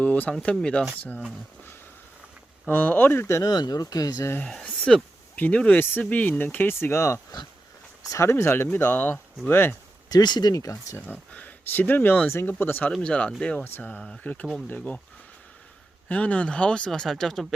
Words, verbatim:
그 상태입니다. 자, 어, 어릴 때는 이렇게 이제 습, 비닐에 습이 있는 케이스가 사름이 잘 됩니다. 왜? 덜 시드니까. 자, 시들면 생각보다 사름이 잘 안 돼요. 자, 그렇게 보면 되고, 이거는 하우스가 살짝 좀